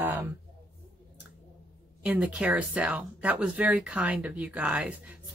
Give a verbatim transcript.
um, in the carousel. That was very kind of you guys.